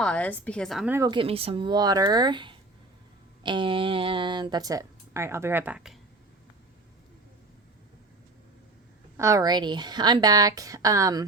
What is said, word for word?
pause because I'm gonna go get me some water, and that's it. All right, I'll be right back. Alrighty, I'm back. Um,